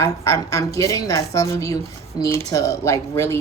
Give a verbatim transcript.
I, I'm, I'm getting that some of you need to like really